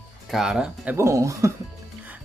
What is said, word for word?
Cara, é bom.